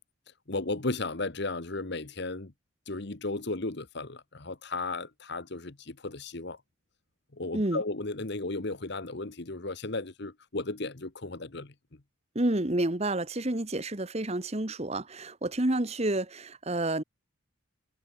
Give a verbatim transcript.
我我不想再这样，就是每天就是一周做六顿饭了，然后他他就是急迫的希望。我我不知道嗯。我那那个我有没有回答你的问题，就是说现在就是我的点就困惑在这里，嗯。嗯，明白了，其实你解释得非常清楚啊，我听上去，呃